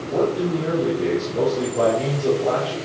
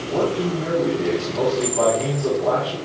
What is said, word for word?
What do the early days, mostly by means of flashes?